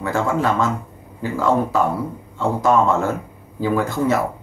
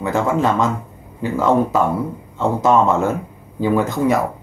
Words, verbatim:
người ta vẫn làm ăn. Những ông tổng, ông to mà lớn, nhiều người ta không nhậu.